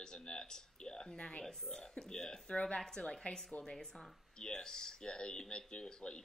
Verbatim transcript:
There's a net. Yeah. Nice. Yeah. Throwback to like high school days, huh? Yes. Yeah. Hey, you make do with what you